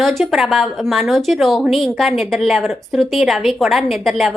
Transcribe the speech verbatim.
మనోజ్ ప్రభావ్ మనోజ్ రోహిణి ఇంకా నిద్రలేవరు. శృతి రవి కూడా నిద్రలేవరు.